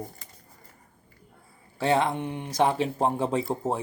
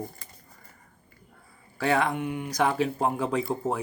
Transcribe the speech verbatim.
Kaya ang sa akin po, ang gabay ko po ay